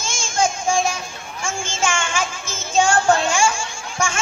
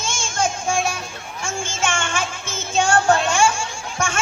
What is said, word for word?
बदकळ अंगी राहतीच बळ